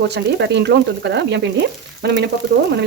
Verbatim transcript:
వచ్చండి. ప్రతి ఇంట్లో ఉంటుంది కదా బియ్యం పిండి. మనం మినపప్పుతో మనం